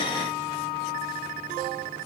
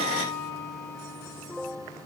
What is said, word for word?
(no speech)